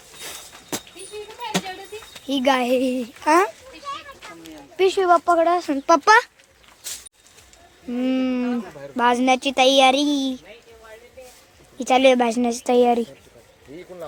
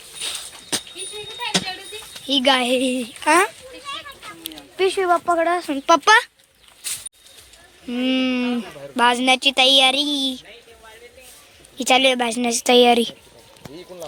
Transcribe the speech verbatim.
ही गाय हा पिशवी पप्पाकडे असून पप्पा हम्म भाजण्याची तयारी ही चालू आहे भाजण्याची तयारी